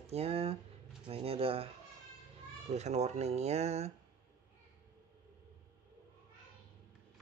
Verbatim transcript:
Nah, ini ada tulisan warningnya.